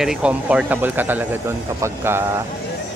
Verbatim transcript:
Very comfortable ka talaga doon kapag ka